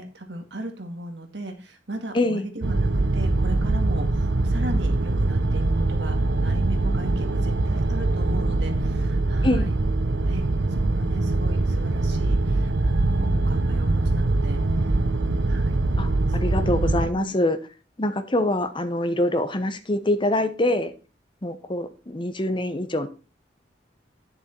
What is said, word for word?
多分あると思うので、まだ終わりええ。ではなくて、これからもさらに良くなっていくことが、もう内面も外見も絶対あると思うので、ええ。はい。え、そこはね、すごい素晴らしい、あの、お考えをお持ちなので、はい。あ、ありがとうございます。なんか今日はあのいろいろお話聞いていただいて、もうこうにじゅうねん以上